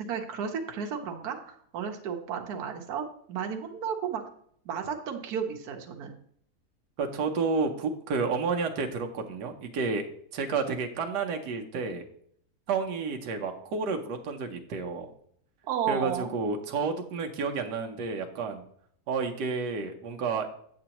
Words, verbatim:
생각이 그러sen 그래서 그런가? 어렸을 때 오빠한테 많이 싸우, 많이 혼나고 막 맞았던 기억이 있어요, 저는. 그러니까 저도 부, 그 어머니한테 들었거든요. 이게 제가 되게 갓난 애기일 때 형이 제 막 코를 물었던 적이 있대요. 어, 그래가지고 저도 보면 기억이 안 나는데 약간 어 이게 뭔가